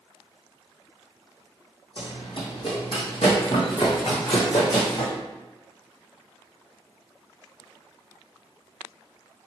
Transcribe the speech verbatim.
(no speech)